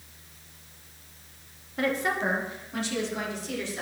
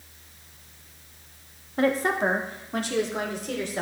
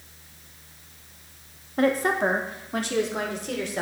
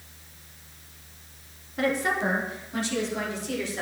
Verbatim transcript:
But at supper, when she was going to seat herself